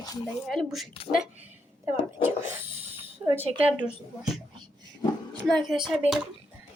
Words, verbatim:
şekilde yani bu şekilde devam ediyoruz. Ölçekler dursunlar. Şimdi arkadaşlar benim